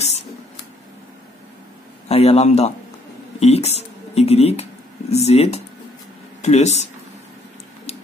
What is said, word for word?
هيا لامدا اكس y z بلس